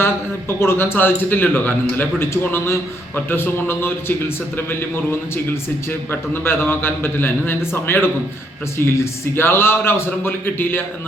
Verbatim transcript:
ഇപ്പോൾ കൊടുക്കാൻ സാധിച്ചിട്ടില്ലല്ലോ. കാരണം ഇന്നലെ പിടിച്ചു കൊണ്ടുവന്ന് ഒറ്റ ദിവസം കൊണ്ടുവന്ന് ഒരു ചികിത്സ ഇത്രയും വലിയ മുറിവൊന്നും ചികിത്സിച്ച് പെട്ടെന്ന് ഭേദമാക്കാനും പറ്റില്ല. അതിന് അതിൻ്റെ സമയമെടുക്കും. പക്ഷെ ചികിത്സിക്കാനുള്ള ഒരു അവസരം പോലും കിട്ടിയില്ല.